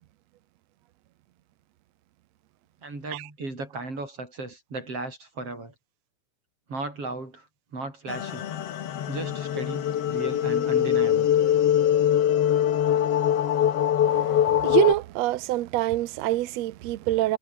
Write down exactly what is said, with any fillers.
And that is the kind of success that lasts forever. Not loud, not flashy, just steady, real, and undeniable. You know, uh, sometimes I see people around.